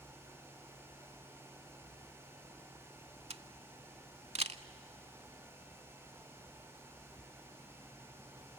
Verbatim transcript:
(no speech)